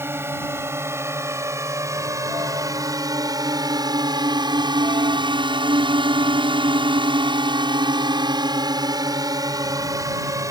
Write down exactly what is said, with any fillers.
(no speech)